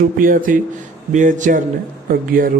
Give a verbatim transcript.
રૂપિયાથી બે હજાર ને અગિયાર